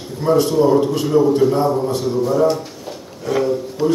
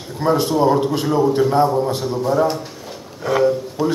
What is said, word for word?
εκ μέρους του Αγροτικού Συλλόγου Τυρνά από εμάς εδώ πέρα. Ε, πολύ